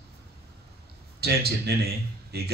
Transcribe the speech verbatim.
tent nene